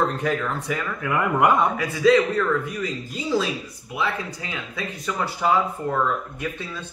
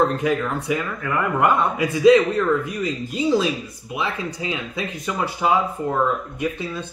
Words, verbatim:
Marvin Kager, I'm Tanner. And I'm Rob. And today we are reviewing Yuengling's Black and Tan. Thank you so much, Todd, for gifting this